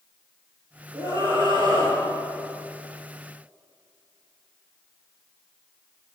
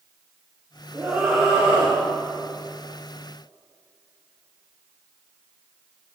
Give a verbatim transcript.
(no speech)